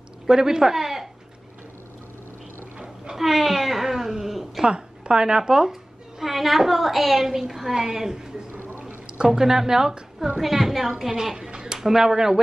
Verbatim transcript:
What did we, we put? put pine, um, Pi pineapple. Pineapple, and we put coconut milk. Coconut milk in it. And now we're gonna whip